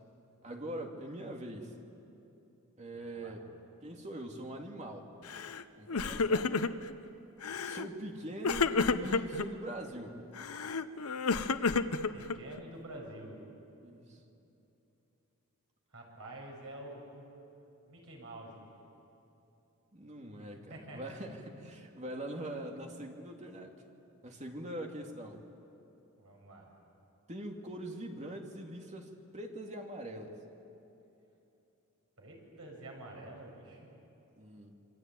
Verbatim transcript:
Agora é minha vez. É... Quem sou eu? Sou um animal. Sou pequeno e sou do Brasil. Pequeno e do Brasil. Isso. Rapaz, é o Mickey Mouse. Não é, cara. Vai, vai lá na, na segunda alternativa. Na segunda questão. Vamos lá. Tenho cores vibrantes e listras pretas e amarelas. Pretas e amarelas?